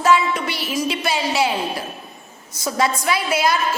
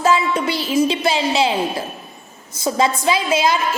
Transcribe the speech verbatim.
than to be independent. So that's why they are